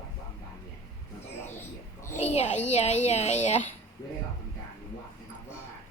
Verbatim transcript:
ความดันเนี่ยมันต้องวัดละเอียดก็อย่าอย่าอย่าอย่าเพื่อให้เราทำการวัดนะครับว่า